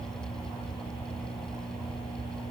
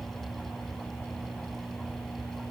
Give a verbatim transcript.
(no speech)